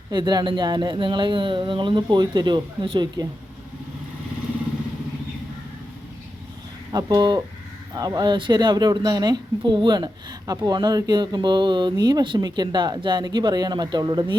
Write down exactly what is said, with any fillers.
ഇതിലാണ് ഞാൻ. നിങ്ങളെ നിങ്ങളൊന്ന് പോയി തരുമോ എന്ന് ചോദിക്കുക. അപ്പോൾ ശരി, അവരവിടുന്ന് അങ്ങനെ പോവുകയാണ്. അപ്പോൾ ഓണ വഴിക്ക് നോക്കുമ്പോൾ നീ വിഷമിക്കണ്ട, ജാനകി പറയണം മറ്റവളോട്, നീ